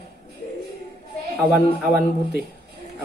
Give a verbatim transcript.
awan-awan putih.